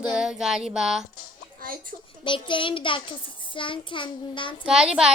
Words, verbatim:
galiba. Ay çok bekleyin bir dakika, sen kendinden galiba.